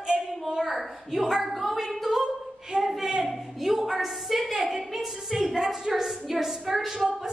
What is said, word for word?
anymore. You are going to heaven. You are seated. It means to say that's your, your spiritual position.